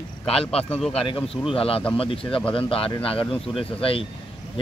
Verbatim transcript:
कालपासून जो कार्यक्रम सुरू झाला धम्मदीक्षेचा भदंत आर्य नागार्जुन सुरेश ससाई